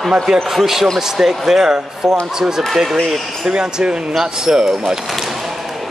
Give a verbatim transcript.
Might be a crucial mistake there. Four on two is a big lead. Three on two, not so much.